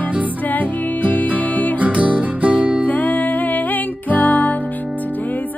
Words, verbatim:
stay.